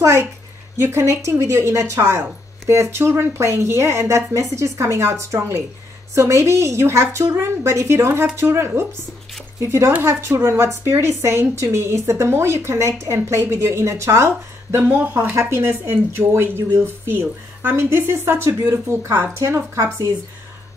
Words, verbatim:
like you're connecting with your inner child. There's children playing here, and that message is coming out strongly. So maybe you have children, but if you don't have children, oops, if you don't have children, what Spirit is saying to me is that the more you connect and play with your inner child, the more happiness and joy you will feel. I mean, this is such a beautiful card. Ten of Cups is